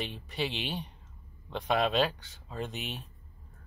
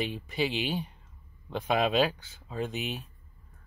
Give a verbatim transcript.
the Piggy, the five X, or the